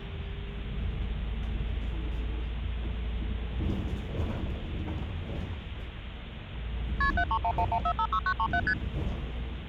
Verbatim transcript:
(no speech)